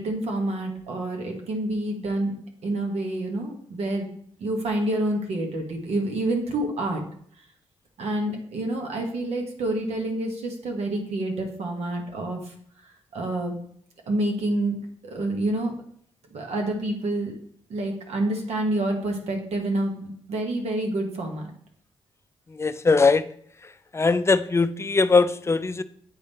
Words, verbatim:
written format, or it can be done in a way, you know, where you find your own creativity, ev- even through art. And you know, I feel like storytelling is just a very creative format of uh, making uh, you know, other people like understand your perspective in a very very good format. Yes, you're right. And the beauty about stories